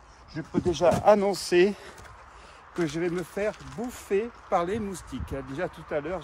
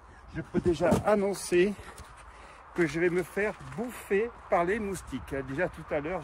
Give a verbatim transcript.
Je peux déjà annoncer que je vais me faire bouffer par les moustiques. Déjà tout à l'heure,